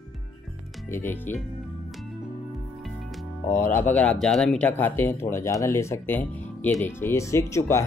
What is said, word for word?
ये देखिए। और अब अगर आप ज़्यादा मीठा खाते हैं थोड़ा ज़्यादा ले सकते हैं। ये देखिए ये सिक चुका है।